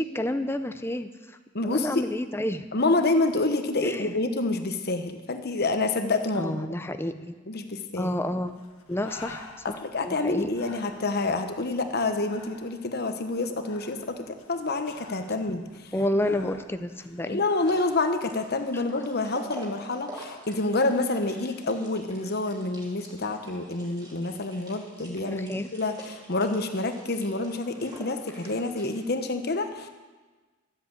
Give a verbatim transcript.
الكلام ده باخاف، طب أنا أعمل بُصّي، إيه طيب؟ ماما دايمًا تقول لي كده إيه "البنيتهم مش بالساهل." فأنتِ أنا صدّقت آه، ماما، ده حقيقي. مش بالساهل. آه، آه. لأ صح، صح، أصلِك ده هتعملي إيه حقيقي. يعني هت ه هتقولي لأ زي ما أنتِ بتقولي كده واسيبه يسقط ومش يسقط وكده، غصب عنِّك هتهتمي. والله أنا باقول كده لا تصدقي؟ والله غصب عنِّك هتهتمي، ما أنا برضه هاوصل لمرحلة أنتِ مجرد مثلًا ما ييجي لِك أول إنذار من الميس بتاعته إن مثلًا مراد بيعمل أخاف. مشكلة، مراد مش مركّز، مراد مش عارف إيه، أنتِ نفسِك هتلاقي نفسِك بقيتِ tension كده